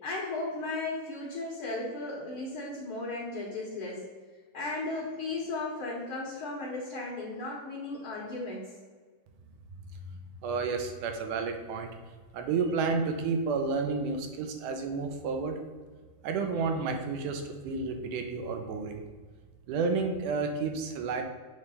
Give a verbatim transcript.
I hope my future self uh, listens more and judges less. And uh, peace often comes from understanding, not winning arguments. Uh, yes, that's a valid point. Uh, do you plan to keep uh, learning new skills as you move forward? I don't want my futures to feel repetitive or boring. Learning uh, keeps life